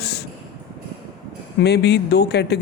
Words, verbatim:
में भी दो कैटेगरी